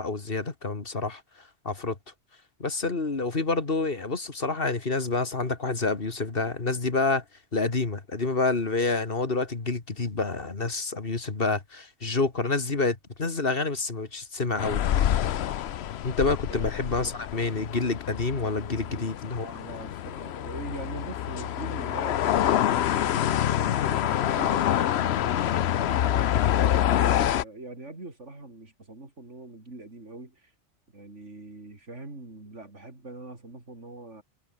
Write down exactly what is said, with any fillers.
او زياده كمان بصراحه، عفروتو. بس ال... وفي برضه يعني بص بصراحه يعني في ناس بقى اصلا، عندك واحد زي ابي يوسف ده، الناس دي بقى القديمه القديمه بقى اللي هي يعني هو دلوقتي الجيل الجديد بقى، ناس ابي يوسف بقى، الجوكر، الناس دي بقت بتنزل اغاني بس ما بتش تسمع قوي. انت بقى كنت بحب مثلا مين، الجيل القديم ولا الجيل الجديد اللي هو؟ يعني بص الجيل يعني ابيو صراحة مش بصنفه ان هو من الجيل القديم قوي، يعني فاهم، لا بحب ان انا اصنفه ان هو